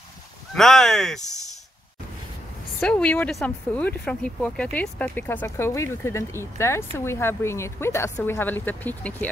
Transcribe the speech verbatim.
Nice! So we ordered some food from Hippocrates, but because of COVID we couldn't eat there, so we have bring it with us. So we have a little picnic here.